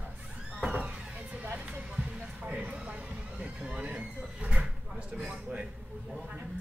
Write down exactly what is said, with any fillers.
Um, and so that is like one thing that's probably why we come on in. Must have been play.